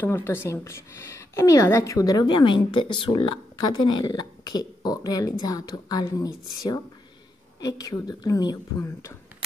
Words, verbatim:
molto molto semplice, e mi vado a chiudere ovviamente sulla catenella che ho realizzato all'inizio e chiudo il mio punto.